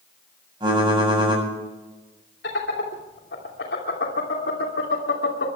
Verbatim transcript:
(no speech)